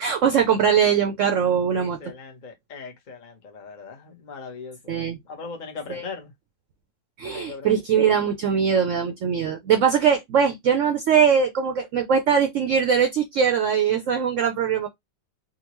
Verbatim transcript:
O sea, comprarle a ella un carro o una moto. Excelente, excelente, la verdad. Maravilloso. Sí, Ah, pero vos tenés que sí. aprender. Tenés que Pero es que me da mucho miedo, me da mucho miedo. De paso que, pues, yo no sé, como que me cuesta distinguir derecha e izquierda y eso es un gran problema.